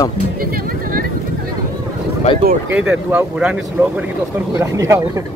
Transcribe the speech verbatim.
भाई तू उठ के ही दे, तू आओ बुरा नहीं स्लो करी दोस्तों बुरा नहीं आओ।